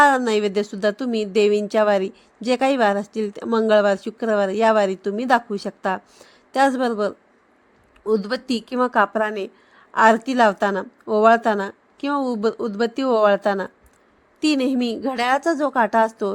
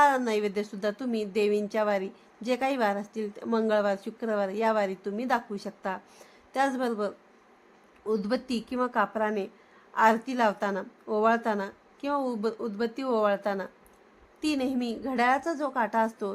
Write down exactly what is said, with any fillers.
नैवेद्यसुद्धा तुम्ही देवींच्या वारी जे काही वार असतील मंगळवार शुक्रवार या वारी तुम्ही दाखवू शकता। त्याचबरोबर उदबत्ती किंवा कापराने आरती लावताना ओवाळताना किंवा उब उदबत्ती ओवाळताना ती नेहमी घड्याळाचा जो काटा असतो